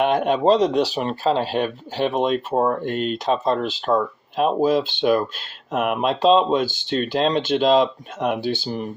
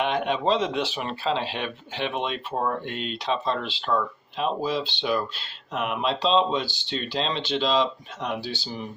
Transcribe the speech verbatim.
I, I've weathered this one kind of hev heavily for a TIE fighter to start out with, so uh, my thought was to damage it up, uh, do some